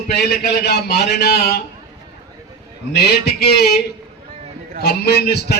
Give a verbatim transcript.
పేలికలుగా మారిన నేటికి కమ్యూనిస్ట్